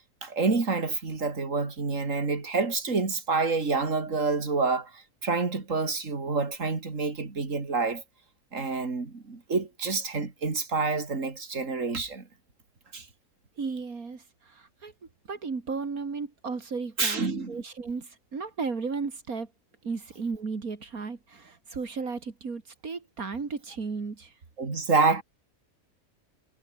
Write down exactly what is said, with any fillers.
any kind of field that they're working in. And it helps to inspire younger girls who are trying to pursue, who are trying to make it big in life. And it just hen- inspires the next generation. Yes, and, but empowerment also requires patience. Not everyone's step is immediate, right? Social attitudes take time to change. Exactly.